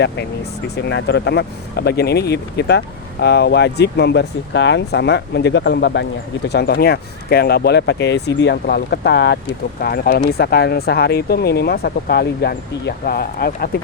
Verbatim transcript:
penis di sini. Nah, terutama bagian ini kita uh, wajib membersihkan sama menjaga kelembabannya gitu. Contohnya kayak nggak boleh pakai C D yang terlalu ketat gitu kan. Kalau misalkan sehari itu minimal satu kali ganti ya. Aktif